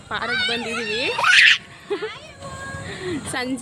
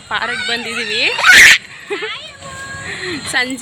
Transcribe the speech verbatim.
park ಬಂದಿದ್ದೀವಿ ಸಂಜೆ